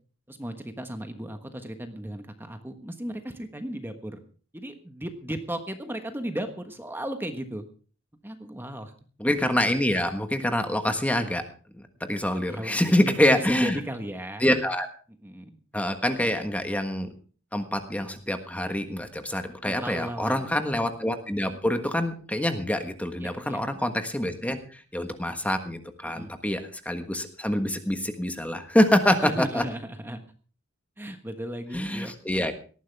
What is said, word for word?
Terus mau cerita sama ibu aku atau cerita dengan kakak aku, mesti mereka ceritanya di dapur. Jadi deep deep talk-nya tuh mereka tuh di dapur, selalu kayak gitu. Makanya aku wow. Mungkin karena ini ya, mungkin karena lokasinya agak terisolir. Oh, Jadi kayak bisa jadi kali ya. iya kan? Mhm. Heeh, kan kayak nggak yang tempat yang setiap hari, nggak setiap saat, Yang kayak apa terlalu ya, orang lama. kan lewat-lewat di dapur itu kan kayaknya enggak gitu loh, di Iya dapur kan iya. orang konteksnya biasanya ya untuk masak gitu kan, Mhm. tapi ya sekaligus sambil bisik-bisik bisalah. Betul lagi, iya. Iya.